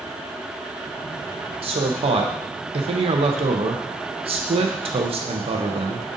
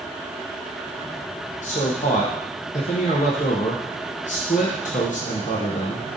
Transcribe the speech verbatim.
So a plot. If any are left over, split, toast, and butter them.